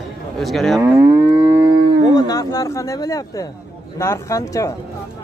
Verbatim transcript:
o'zgaryapti. Bu narxlari qanday bo'lyapti? Narx qancha?